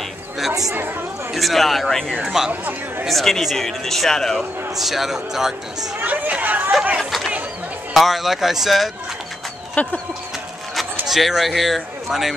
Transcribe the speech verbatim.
That's this guy right here. Come on. Skinny dude in the shadow. The shadow of darkness. All right, like I said, Jay right here. My name is